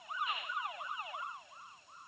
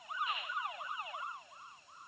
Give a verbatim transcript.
(no speech)